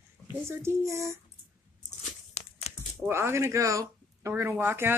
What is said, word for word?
There's Odia. We're all gonna go and we're gonna walk out.